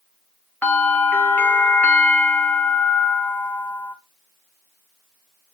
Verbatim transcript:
(no speech)